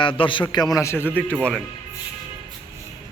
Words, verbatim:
দর্শক কেমন আসে যদি একটু বলেন।